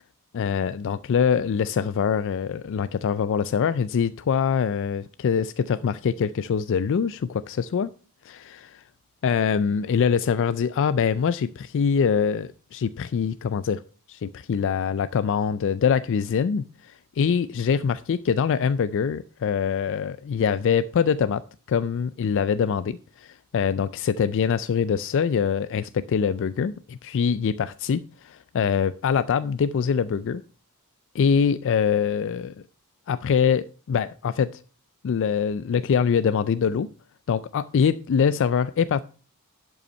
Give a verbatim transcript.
Euh, donc là, le serveur, euh, l'enquêteur va voir le serveur et dit, toi, euh, que- est-ce que tu as remarqué quelque chose de louche ou quoi que ce soit? Euh, et là, le serveur dit, ah ben moi j'ai pris, euh, j'ai pris, comment dire, j'ai pris la, la commande de la cuisine et j'ai remarqué que dans le hamburger, euh, il n'y avait pas de tomates comme il l'avait demandé. Euh, donc il s'était bien assuré de ça, il a inspecté le burger et puis il est parti euh, à la table déposer le burger. Et euh, après, ben, en fait, le, le client lui a demandé de l'eau. Donc, en- il est- le serveur est parti.